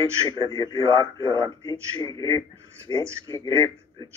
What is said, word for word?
Kad je bio aktualan ptičji grip, svinjski grip,